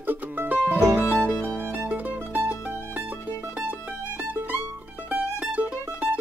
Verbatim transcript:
(no speech)